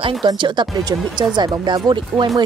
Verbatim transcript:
Anh Tuấn triệu tập để chuẩn bị cho giải bóng đá vô địch U hai mươi